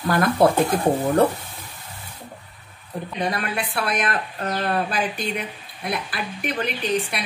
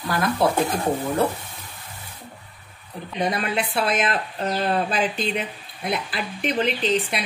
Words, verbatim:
മണം പുറത്തേക്ക് പോവുള്ളൂ. ഒരു നമ്മളുടെ സോയ വരട്ടിയത് നല്ല അടിപൊളി ടേസ്റ്റാണ്.